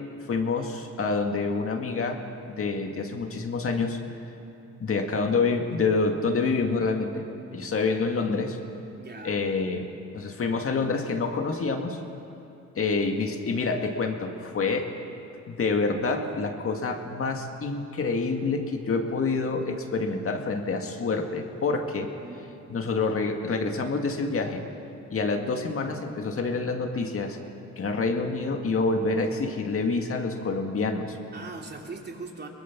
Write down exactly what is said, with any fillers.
fuimos a donde una amiga de, de hace muchísimos años, de acá donde, vi- de do- donde vivimos realmente. Ella estaba viviendo en Londres. Ya. Eh, entonces fuimos a Londres que no conocíamos. Eh, y, vis- y mira, te cuento, fue de verdad la cosa más increíble que yo he podido experimentar frente a suerte, porque nosotros re- regresamos de ese viaje y a las dos semanas empezó a salir en las noticias que el Reino Unido iba a volver a exigirle visa a los colombianos. Ah, o sea, fuiste justo